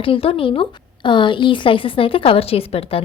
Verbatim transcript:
వాటితో నేను ఈ స్లైసెస్ని అయితే కవర్ చేసి పెడతాను.